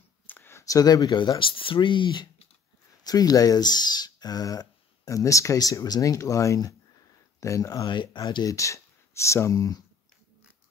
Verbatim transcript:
So there we go. That's three, three layers. Uh, in this case, it was an ink line. Then I added some